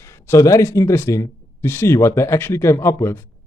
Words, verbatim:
So that is interesting to see what they actually came up with